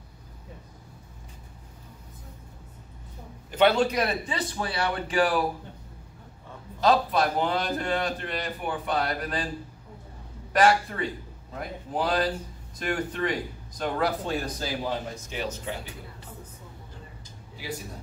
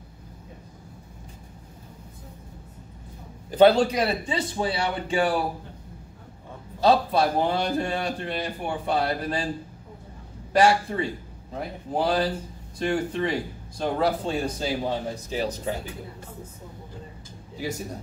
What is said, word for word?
If I look at it this way, I would go up five. One, two, three, four, five, and then back three. Right? One, two, three. So roughly the same line. My scale's crappy. Do you guys see that?